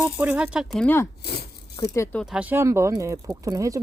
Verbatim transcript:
뿌리 활착 되면 그때 또 다시 한번 네, 복토는 해줍니다.